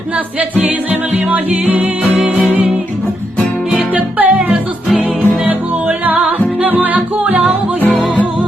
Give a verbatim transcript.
на святій землі моїй. І тепер зустріне куля, моя куля у бою.